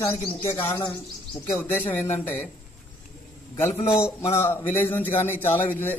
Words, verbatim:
దానికి ముఖ్య కారణం ముఖ్య ఉద్దేశం ఏంటంటే గల్ఫ్ లో మన విలేజ్ నుంచి కానీ చాలా